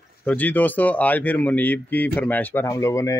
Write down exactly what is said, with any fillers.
तो जी दोस्तों, आज फिर मुनीब की फरमाइश पर हम लोगों ने